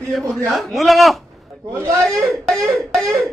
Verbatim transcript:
Piye mo yan? Mula ko! Kulay!